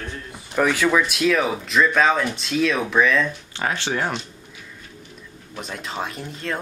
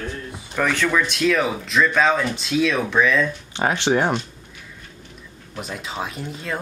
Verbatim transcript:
Bro, you should wear teal. Drip out in teal, bruh. I actually am. Was I talking to you?